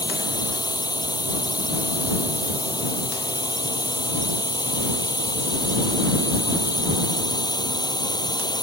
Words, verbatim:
(no speech)